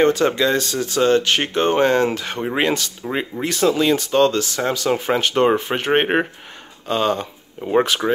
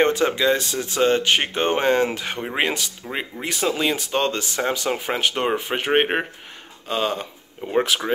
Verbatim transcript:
Hey, what's up guys, it's uh, Chico, and we re re recently installed this Samsung French door refrigerator. Uh, it works great.